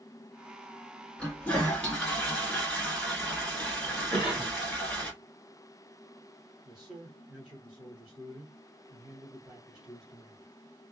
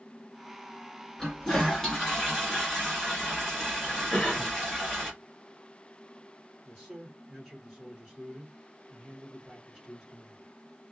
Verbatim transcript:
Yes, sir, answered the soldier slowly, and handed the package to his commander.